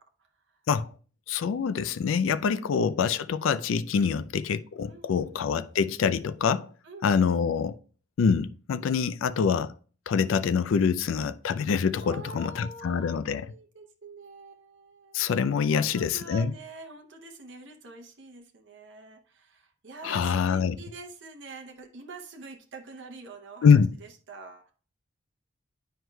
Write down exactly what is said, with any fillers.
あ、そうですね。やっぱりこう場所とか地域によって結構うん。こう変わってきたりとか、あうん。の、うん、ほんとにあとは採れたてのフルーツが食べれるところとかもたくさんあるのああ、で、いいですね。それも癒しですああ、ね。ね、ほんとですね。フルーツ美味しいですね。いや、素はい。敵ですね。なんか今すぐ行きたくなるようなおうん。話でした。